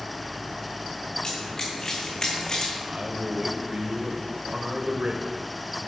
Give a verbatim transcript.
I will wait for you at the corner of the bridge.